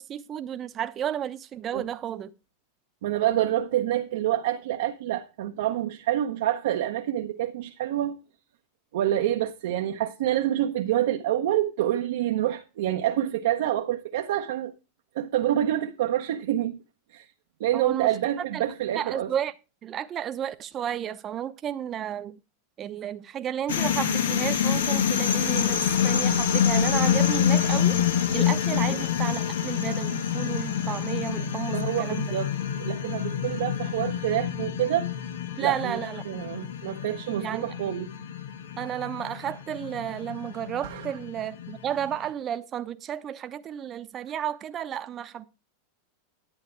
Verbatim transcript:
سي فود ومش عارف ايه، وانا ماليش في الجو ده خالص. ما انا بقى جربت هناك اللي هو اكل اكل لا كان طعمه مش حلو، مش عارفه الاماكن اللي كانت مش حلوه ولا ايه، بس يعني حسيت ان انا لازم اشوف فيديوهات الاول تقول لي نروح يعني اكل في كذا واكل في كذا عشان التجربه دي ما تتكررش تاني، لان هو قلت المشكلة قلبها ان بتبات في الأكل الاخر اصلا. أذواق، الأكل أذواق شوية، فممكن آه، ال- الحاجة اللي انت ما حبيتيهاش ممكن تلاقي ناس تانية حبيتها. يعني أنا عجبني هناك قوي الأكل العادي بتاعنا، الأكل البدوي، الفول والطعمية ما والحمص هو والكلام ده. بالظبط، لكن لما بتكون بقى في حوار فراخ وكده لا لا لا لا مش لا ما كانتش يعني مظبوطه خالص. أنا لما أخدت ال- لما جربت ال- الغدا بقى ال- السندوتشات والحاجات ال- السريعة وكده، لا ما حب